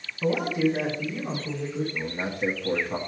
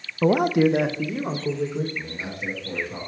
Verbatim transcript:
Wow, do you have the view on Google Good? So that's therefore top